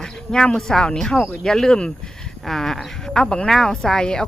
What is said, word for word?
ย่ามมื้อเช้านี้เฮาก็อย่าลืมอ่าเอาบักนาวใส่เอา